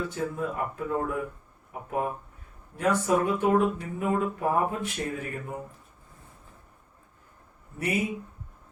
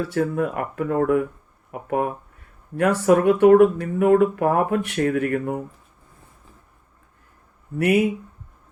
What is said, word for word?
ചെന്ന് അപ്പനോട്, അപ്പാ, ഞാൻ സ്വർഗത്തോടും നിന്നോട് പാപം ചെയ്തിരിക്കുന്നു, നീ